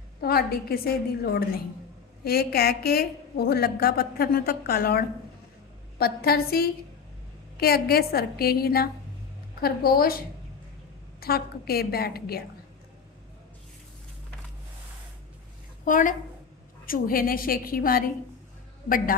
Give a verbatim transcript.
ਤੁਹਾਡੀ ਕਿਸੇ ਦੀ ਲੋੜ ਨਹੀਂ। ਇਹ ਕਹਿ ਕੇ ਉਹ ਲੱਗਾ ਪੱਥਰ ਨੂੰ ਧੱਕਾ ਲਾਉਣ। ਪੱਥਰ ਸੀ ਕਿ ਅੱਗੇ ਸਰਕੇ ਹੀ ਨਾ। ਖਰਗੋਸ਼ ਥੱਕ ਕੇ ਬੈਠ ਗਿਆ। ਹੁਣ ਚੂਹੇ ने शेखी मारी। ਵੱਡਾ